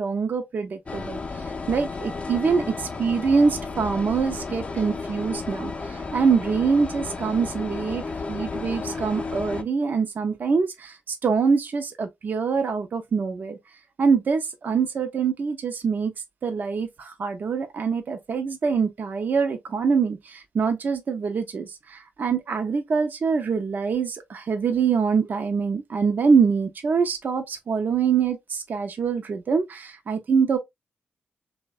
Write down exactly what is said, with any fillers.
Longer predictable. Like e- even experienced farmers get confused now, and rain just comes late, heat waves come early, and sometimes storms just appear out of nowhere. And this uncertainty just makes the life harder, and it affects the entire economy, not just the villages. And agriculture relies heavily on timing, and when nature stops following its casual rhythm, I think the